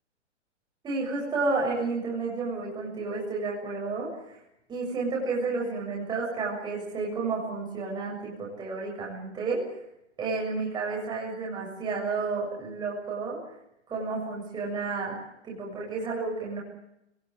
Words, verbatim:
Sí, justo en el internet yo me voy contigo, estoy de acuerdo. Y siento que es de los inventos que aunque sé cómo funcionan, tipo teóricamente, en mi cabeza es demasiado loco cómo funciona, tipo, porque es algo que no